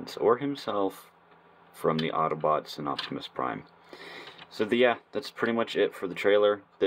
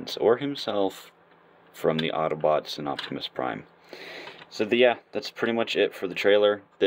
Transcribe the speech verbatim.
or himself from the Autobots and Optimus Prime. So the, yeah, that's pretty much it for the trailer.